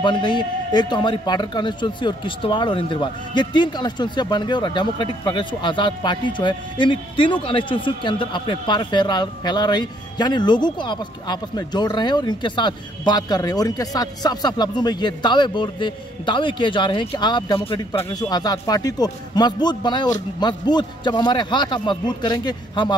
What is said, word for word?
बन गई है। एक तो हमारी पाडर कॉन्स्टिट्यूंसी और किश्तवाड़ और इंद्रवाल, ये तीन कॉन्स्टिट्यूंसियाँ बन गई और डेमोक्रेटिक प्रोग्रेसिव आज़ाद पार्टी जो है इन तीनों कॉन्स्टिट्यूंसी के अंदर अपने पर फैला रही, यानी लोगों को आपस आपस में जोड़ रहे हैं और इनके साथ बात कर रहे हैं और इनके साथ साफ साफ लफ्ज़ों में ये दावे बोल दे दावे किए जा रहे हैं कि आप डेमोक्रेटिक प्रोग्रेसिव आज़ाद पार्टी को मजबूत बनाएं और मजबूत जब हमारे हाथ आप मजबूत करेंगे हम